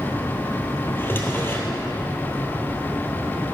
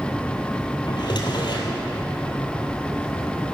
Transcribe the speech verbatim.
(no speech)